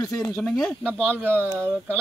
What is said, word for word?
சரி சொன்னீங்க நான் பால்